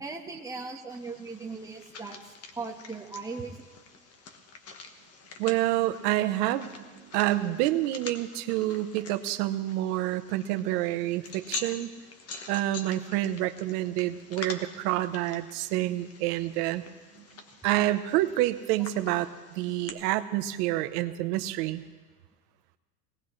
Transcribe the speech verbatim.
Anything else on your reading list that's caught your eye recently? Well, I have I've been meaning to pick up some more contemporary fiction. Uh, my friend recommended Where the Crawdads Sing, and uh, I've heard great things about the atmosphere and the mystery.